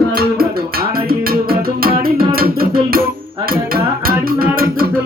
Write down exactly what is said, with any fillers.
அறுபதும் ஆன இருபதும் ஆடி நடந்து செல்வோம் அழகா ஆடி நடந்து செல்வோம்.